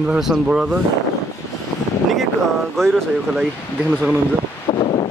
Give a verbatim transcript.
information board निकै गहिरो छ यो खोला देख्न सक्नुहुन्छ